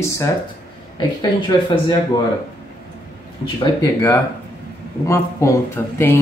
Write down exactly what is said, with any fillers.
Certo? Aí o que a gente vai fazer agora? A gente vai pegar uma ponta, tem